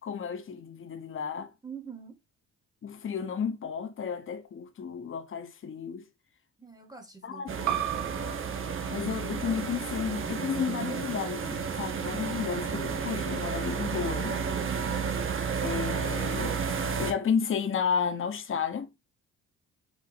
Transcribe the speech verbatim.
como é o estilo de vida de lá. Uhum. O frio não me importa, eu até curto locais frios. É, eu gosto de frio também. Mas eu, eu também pensei, eu pensei em vários lugares, assim, sabe? Vários lugares que eu escolhi pra morar em Lisboa. É, eu já pensei na, na Austrália.